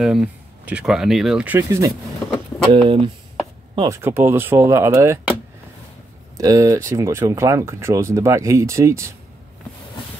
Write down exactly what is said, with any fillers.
Um, just quite a neat little trick, isn't it? Um, oh, there's a couple others fall that are there. Uh, it's even got its own climate controls in the back, heated seats.